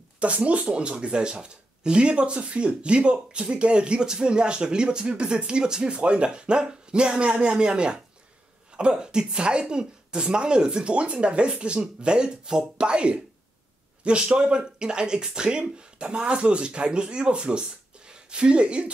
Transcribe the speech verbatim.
das Muster unserer Gesellschaft. Lieber zu viel, lieber zu viel Geld, lieber zu viel Nährstoffe, lieber zu viel Besitz, lieber zu viel Freunde. Ne? Mehr, mehr, mehr, mehr, mehr. Aber die Zeiten des Mangels sind für uns in der westlichen Welt vorbei. Wir stolpern in ein Extrem der Maßlosigkeit und des Überflusses. Viele